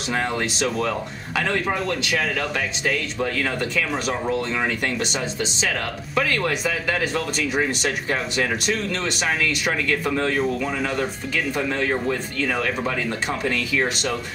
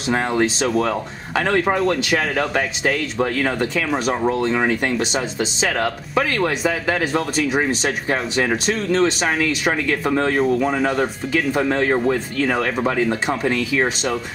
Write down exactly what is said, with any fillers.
personality so well. I know he probably wouldn't chat it up backstage, but you know, the cameras aren't rolling or anything besides the setup. But anyways, that, that is Velveteen Dream and Cedric Alexander. Two new assignees trying to get familiar with one another, getting familiar with, you know, everybody in the company here. So